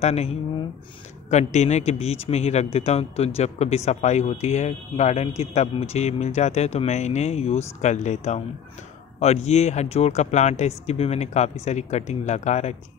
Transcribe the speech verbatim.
नहीं हूँ, कंटेनर के बीच में ही रख देता हूँ। तो जब कभी सफाई होती है गार्डन की तब मुझे ये मिल जाते हैं, तो मैं इन्हें यूज़ कर लेता हूँ। और ये हटजोड़ का प्लांट है, इसकी भी मैंने काफ़ी सारी कटिंग लगा रखी